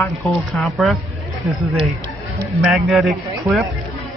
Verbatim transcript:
Hot and cold compress. This is a magnetic clip.